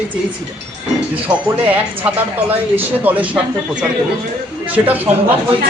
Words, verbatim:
চেয়েছিলেন যে সকলে এক ছাতার তলায় এসে দলের স্বার্থে প্রচার করুন, সেটা সম্ভব হয়েছে।